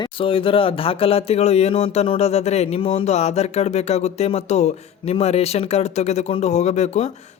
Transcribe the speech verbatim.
So ಇದರ ದಾಖಲಾತಿಗಳು ಏನು ಅಂತ ನೋಡೋದಾದರೆ ನಿಮ್ಮ ಒಂದು ಆಧಾರ್ ಕಾರ್ಡ್ ಬೇಕಾಗುತ್ತೆ ಮತ್ತು ನಿಮ್ಮ ರೇಷನ್ ಕಾರ್ಡ್ ತೆಗೆದುಕೊಂಡು ಹೋಗಬೇಕು.